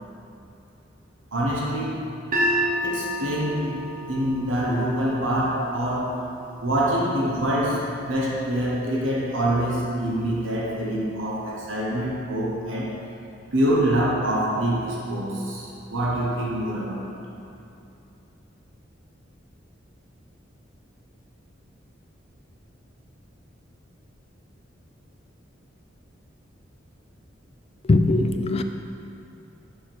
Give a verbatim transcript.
Honestly, it's playing in the local park or watching the world's best player cricket always give me that feeling of excitement, hope and pure love of the sports. What you think more about it?